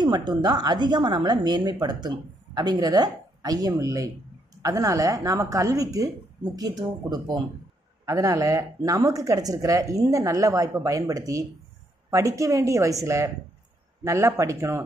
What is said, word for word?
மட்டும்தான் அதிகமாக நம்மளை மேன்மைப்படுத்தும் அப்படிங்கிறத ஐயம் இல்லை. அதனால் நாம் கல்விக்கு முக்கியத்துவம் கொடுப்போம். அதனால் நமக்கு கிடச்சிருக்கிற இந்த நல்ல வாய்ப்பை பயன்படுத்தி படிக்க வேண்டிய வயசில் நல்லா படிக்கணும்.